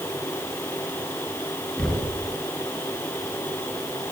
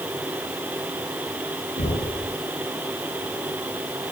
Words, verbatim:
(no speech)